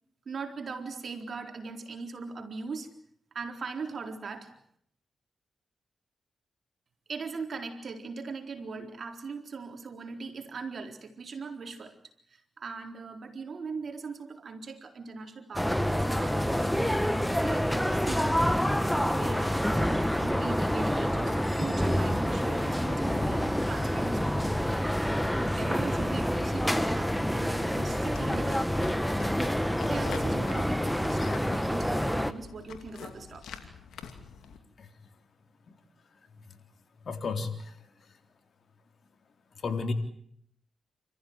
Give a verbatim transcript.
not without the safeguard against any sort of abuse. And the final thought is that it is a connected, interconnected world. Absolute so- sovereignty is unrealistic. We should not wish for it. And uh, but you know, when there is some sort of unchecked international power, what do you think about this topic? Of course, for many